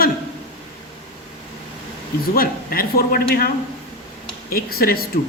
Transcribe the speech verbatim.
one is one. Therefore what we have? X raised to